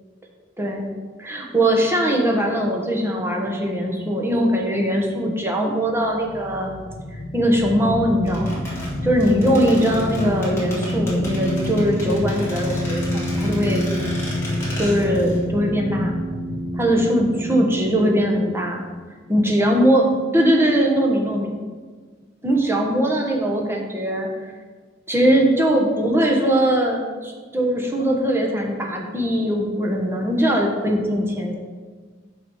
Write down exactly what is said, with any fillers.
对，我上一个版本我最喜欢玩的是元素，因为我感觉元素只要摸到那个那个熊猫，你知道吗？就是你用一张那个元素，那个就是酒馆里的水桶，它就会就是就会变大，它的数数值就会变得很大。你只要摸，对对对对，糯米糯米，你只要摸到那个，我感觉其实就不会说就是输的特别惨，打第一或者怎么样，你至少会进前。